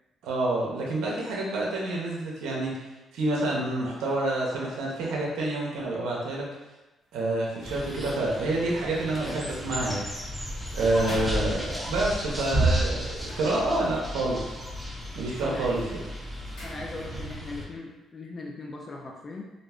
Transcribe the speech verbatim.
آه، لكن بقى في حاجات بقى تانية نزلت يعني، في مثلًا محتوى سمعت في حاجات تانية ممكن أبقى أبعتها لك آآ في الchat وكده، فهي دي الحاجات اللي أنا باحب أسمعها يعني. آآ بس ف قراءة لأ خالص، ما ليش فيها خالص يعني. أنا عايز أقول لك إن إحنا الاتنين إن إحنا الاتنين بشر حرفيًا.